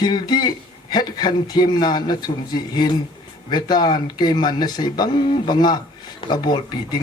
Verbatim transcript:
til di het khan thiam na na chum ji hin vetan ke man na sei bang banga ka bol pi ding